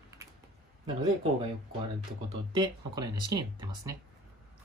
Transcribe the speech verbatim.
なので項がよっこあるってことで、まあ、このような式になってますね。